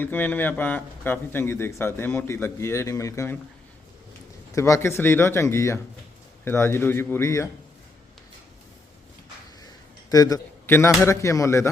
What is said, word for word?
Milk vein ਵੀ ਆਪਾਂ ਕਾਫੀ ਚੰਗੀ ਦੇਖ ਸਕਦੇ ਹਾਂ, ਮੋਟੀ ਲੱਗੀ ਹੈ ਜਿਹੜੀ ਮਿਲਕ ਵੇਨ ਤੇ ਬਾਕੀ ਸਰੀਰੋਂ ਚੰਗੀ ਆ, ਰਾਜੀ ਰੂਜੀ ਪੂਰੀ ਆ। ਤੇ ਕਿੰਨਾ ਫਿਰ ਰੱਖੀਏ ਮੁੱਲ ਇਹਦਾ?